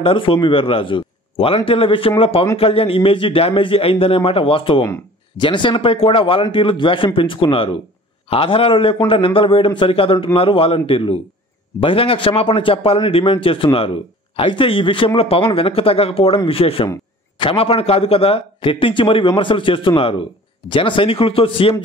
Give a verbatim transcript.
అన్నారు సోమివీర్రాజు. వాలంటీర్ల విషయంలో పవన్ కళ్యాణ్ ఇమేజీ డ్యామేజీ అయిందనే మాట వాస్తవం. జనసేనపై కూడా వాలంటీర్లు ద్వేషం పెంచుకున్నారు. ఆధారాలు లేకుండా నిందలు వేయడం సరికాదంటున్నారు వాలంటీర్లు. బహిరంగ క్షమాపణ చెప్పాలని డిమాండ్ చేస్తున్నారు. అయితే ఈ విషయంలో పవన్ వెనక్కి తగ్గకపోవడం విశేషం. క్షమాపణ కాదు కదా, రెట్టించి మరీ విమర్శలు చేస్తున్నారు. జన సైనికులతో సీఎం